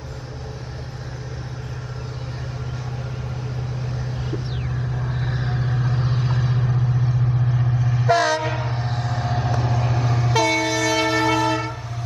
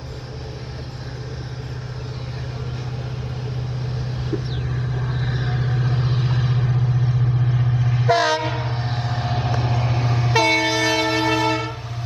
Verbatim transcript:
(no speech)